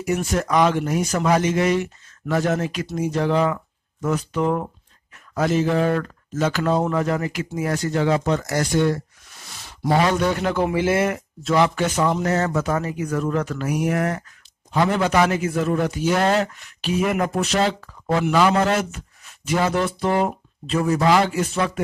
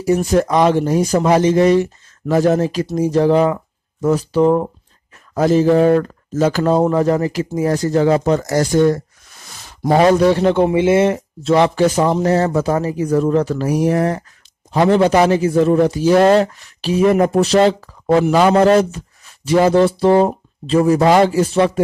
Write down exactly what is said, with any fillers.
इनसे आग नहीं संभाली गई। न जाने कितनी जगह दोस्तों, अलीगढ़, लखनऊ, न जाने कितनी ऐसी जगह पर ऐसे माहौल देखने को मिले जो आपके सामने है। बताने की ज़रूरत नहीं है, हमें बताने की ज़रूरत यह है कि ये नपुंसक और नामर्द, जी हाँ दोस्तों, जो विभाग इस वक्त